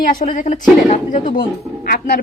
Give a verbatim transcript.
আসলে যেখানে ছিলেন, আপনি যেহেতু বন্ধু, আপনার